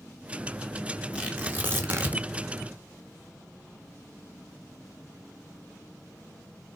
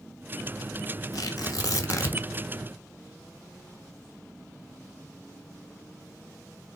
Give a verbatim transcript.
(no speech)